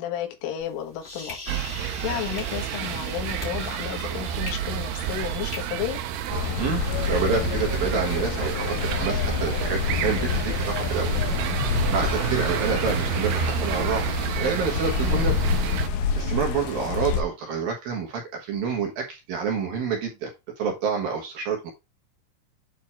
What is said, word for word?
ده بقى اكتئاب ولا ضغط مؤقت. في علامات مثلا معينه توضح بقى اذا كان في مشكله نفسيه ومش جسديه؟ امم لو بدات كده تبعد عن الناس او تحط الحماس حتى لو في حاجات كتير بتديك راحه في الاول مع تفكير او القلق بقى باستمرار حتى مع الراحه. غالبا السبب بيكون نفسي. استمرار برضه الاعراض او تغيرات كده مفاجئه في النوم والاكل دي علامه مهمه جدا لطلب دعم او استشاره